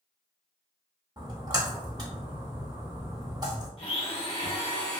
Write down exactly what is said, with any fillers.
(no speech)